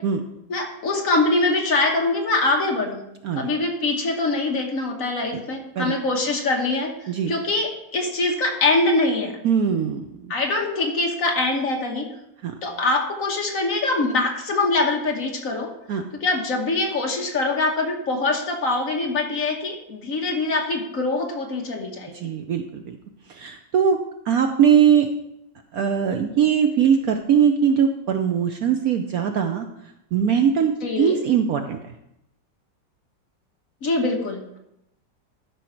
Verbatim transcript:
हुँ। मैं उस कंपनी में भी ट्राई करूँगी, मैं आगे बढ़ूँ। आगे कभी भी पीछे तो नहीं देखना होता है लाइफ में, हमें करेक्ट। कोशिश करनी है, जी। क्योंकि इस चीज़ का एंड नहीं है। हुँ। आई डोंट थिंक कि इसका एंड है कहीं। हाँ, तो आपको कोशिश करनी है कि आप मैक्सिमम लेवल पे रीच करो, हाँ। क्योंकि आप जब भी ये कोशिश करोगे आप कभी पहुँच तो पाओगे नहीं, बट ये है कि धीरे-धीरे आपकी ग्रोथ होती चली जाएगी। जी, बिल्कुल, बिल्कुल। तो आपने अ, ये फ़ील करती हैं कि जो प्रमोशन से ज़्यादा मेंटल जी। पीस इम्पोर्टेंट है? जी, बिल्कुल।